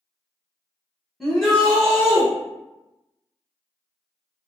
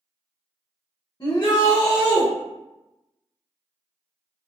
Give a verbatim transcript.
No!